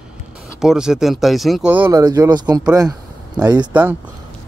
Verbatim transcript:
por setenta y cinco dólares yo los compré. Ahí están.